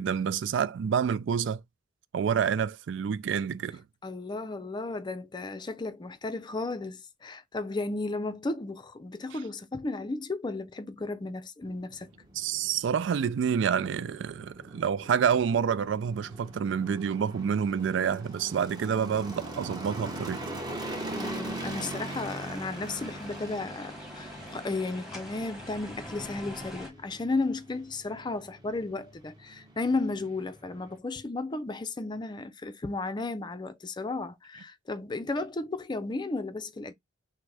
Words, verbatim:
جدا، بس ساعات بعمل كوسة أو ورق عنب في الويك إند كده. الله الله، ده انت شكلك محترف خالص. طب يعني لما بتطبخ بتاخد وصفات من على اليوتيوب ولا بتحب تجرب من نفس من نفسك؟ الصراحة الاتنين يعني. لو حاجة أول مرة أجربها بشوف أكتر من فيديو باخد منهم اللي يريحني، بس بعد كده بقى ببدأ أظبطها بطريقتي. مم، انا الصراحة انا عن نفسي بحب اتابع ق- يعني قناة بتعمل اكل سهل وسريع، عشان انا مشكلتي الصراحة في حوار الوقت ده، دايما مشغولة، فلما بخش المطبخ بحس ان انا في في معاناة مع الوقت، صراع. طب انت بقى بتطبخ يوميا ولا بس في الاجازة؟